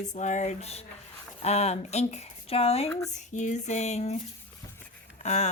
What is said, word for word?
these large um, ink drawings using um,